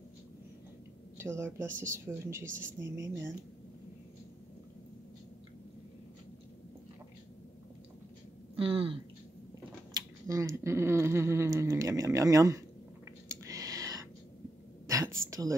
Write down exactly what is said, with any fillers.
Dear Lord, bless this food in Jesus' name, amen. Mmm. Mm, mm, mm, mm, yum, yum, yum, yum. That's delicious.